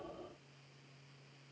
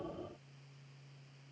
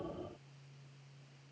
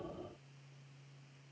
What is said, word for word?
(no speech)